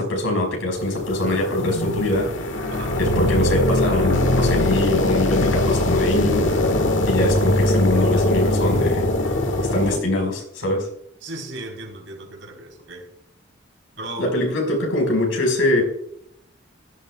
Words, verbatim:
persona o te quedas con esa persona ya por el resto de tu vida, es porque, no sé, pasaron, no sé, mil o un millón de capas como de Íñigo y ya es como que es el mundo, es el universo donde están destinados, ¿sabes? Sí, sí, sí, entiendo, entiendo a qué te refieres, ok. Pero... La película toca como que mucho ese,